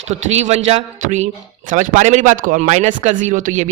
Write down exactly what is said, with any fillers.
तो three one जा three, समझ पा रहे मेरी बात को, और माइनस का जीरो तो ये भी